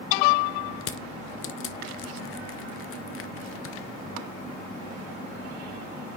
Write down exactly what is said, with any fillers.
(no speech)